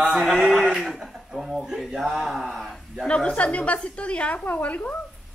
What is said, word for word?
Sí, como que ya... ya ¿no gustan de un vasito de agua o algo?